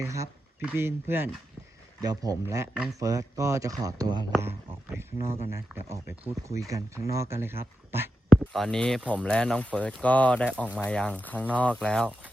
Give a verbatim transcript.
ครับพี่บินเพื่อนเดี๋ยวผมและน้องเฟิร์สก็จะขอตัวลาออกไปข้างนอกกันนะเดี๋ยวออกไปพูดคุยกันข้างนอกกันเลยครับไปตอนนี้ผมและน้องเฟิร์สก็ได้ออกมายังข้างนอกแล้ว